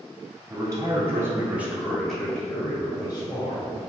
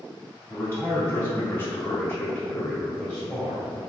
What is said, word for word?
A retired dressmaker's courage had carried her thus far.